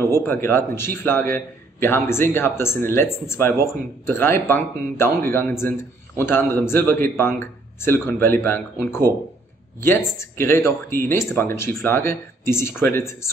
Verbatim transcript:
Europa geraten in Schieflage. Wir haben gesehen gehabt, dass in den letzten zwei Wochen drei Banken down gegangen sind, unter anderem Silvergate Bank, Silicon Valley Bank und Co. Jetzt gerät auch die nächste Bank in Schieflage, die sich Credit